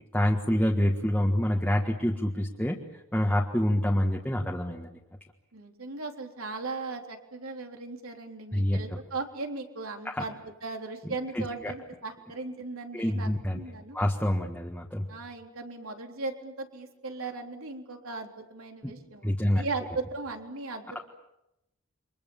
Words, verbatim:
థాంక్‌ఫుల్‌గా, గ్రేట్‌ఫుల్‌గా ఉంటూ మన గ్రాటిట్యూడ్ చూపిస్తే మనం హ్యాపీగా ఉంటామని జెప్పి నాకర్థమైందండి అట్లా. నిజంగా అసలు చాలా చక్కగా వివరించారండి. మీ అయ్యయ్యో! ఫిల్టర్ కాఫీయే మీకు అంత అద్భుత దృశ్యాన్ని నిజంగా. చూడడానికి సహకరించిందని నేను నిజంగా అండి. అనుకుంటున్నాను. వాస్తవం అండి అది మాత్రం. ఆ! ఇంకా మీ మొదటి జీతంతో తీసుకెళ్లారన్నది ఇంకొక అద్భుతమైన విషయం. ఈ నిజంగానే. అద్భుతం అన్నీ అదృ